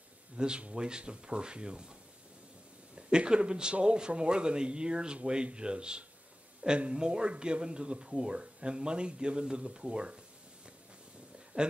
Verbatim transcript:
this waste of perfume. It could have been sold for more than a year's wages, and more given to the poor, and money given to the poor. And